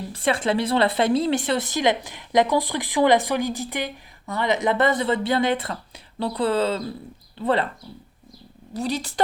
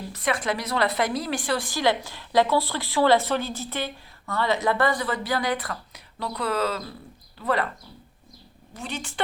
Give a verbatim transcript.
certes la maison, la famille, mais c'est aussi la, la construction, la solidité, hein, la, la base de votre bien-être. Donc euh, voilà, vous dites stop.